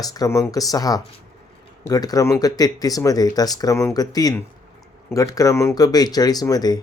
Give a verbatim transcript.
तास क्रमांक सहा, गट क्रमांक तेहतीसमध्ये तास क्रमांक तीन, गट क्रमांक बेचाळीसमध्ये